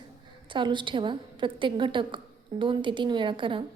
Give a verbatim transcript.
चालूच ठेवा. प्रत्येक घटक दोन ते तीन वेळा करा.